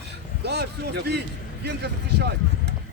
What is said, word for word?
Так, все, стій. Гінка, захищай.